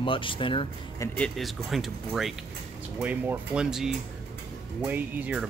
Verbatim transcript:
much thinner, and it is going to break. It's way more flimsy, way easier to